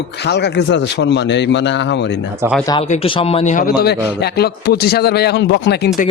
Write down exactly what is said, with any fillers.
হালকা কিছু আছে সম্মানী, এই মানে আহামরি না। আচ্ছা, হয়তো হালকা একটু সম্মানী হবে। তবে এক লক্ষ পঁচিশ হাজার ভাই এখন বকনা কিনতে